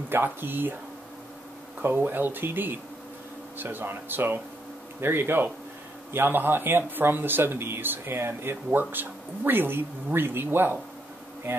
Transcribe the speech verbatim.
Gaki Co. Ltd. says on it. So there you go. Yamaha amp from the seventies, and it works really, really well.